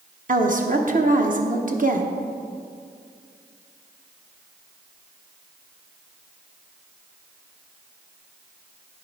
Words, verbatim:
Alice rubbed her eyes and looked again.